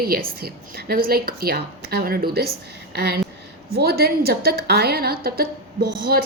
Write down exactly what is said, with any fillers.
Yes थे। I was like या I want to do this. And वो दिन जब तक आया ना तब तक बहुत